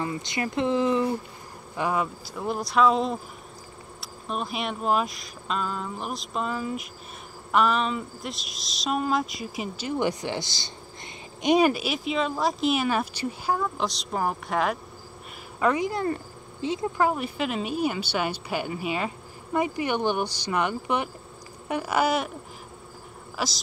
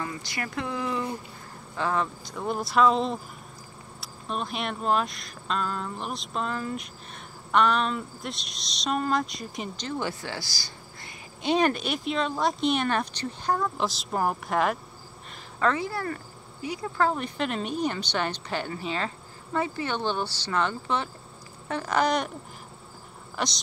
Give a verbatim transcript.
um, shampoo, uh, a little towel, a little hand wash, um, a little sponge. Um, there's just so much you can do with this. And if you're lucky enough to have a small pet, or even, you could probably fit a medium-sized pet in here. Might be a little snug, but a, a, a